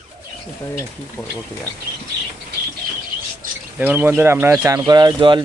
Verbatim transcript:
এটাই কি করবো কি জানি। দেখুন বন্ধুরা, আপনারা চান করার জল